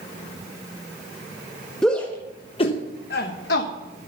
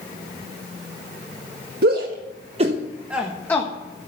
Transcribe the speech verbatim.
(no speech)